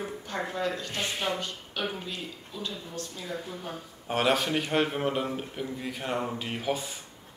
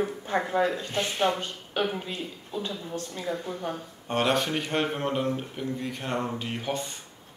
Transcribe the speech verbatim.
gepackt, weil ich das, glaube ich, irgendwie unterbewusst mega cool fand. Aber da finde ich halt, wenn man dann irgendwie, keine Ahnung, die Hoth